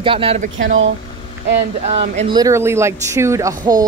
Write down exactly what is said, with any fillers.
gotten out of a kennel and um, and literally like chewed a hole